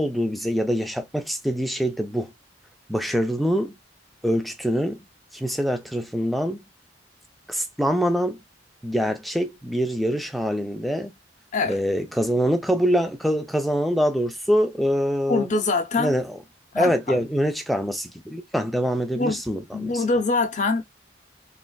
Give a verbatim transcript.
olduğu bize ya da yaşatmak istediği şey de bu. Başarının ölçütünün kimseler tarafından kısıtlanmadan gerçek bir yarış halinde evet. e, kazananı kabul kazananın daha doğrusu e, burada zaten ne, evet yani öne çıkarması gibi. Lütfen devam edebilirsin Bur buradan. Mesela. Burada zaten